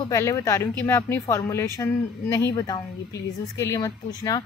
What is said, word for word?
तो पहले बता रही हूँ कि मैं अपनी फॉर्मुलेशन नहीं बताऊँगी, प्लीज़ उसके लिए मत पूछना